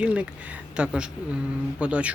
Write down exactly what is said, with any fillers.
Також подачу